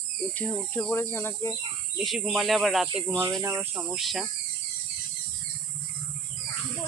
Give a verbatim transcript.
উঠে উঠে পড়েছে ওনাকে, বেশি ঘুমালে আবার রাতে ঘুমাবে না, আবার সমস্যা।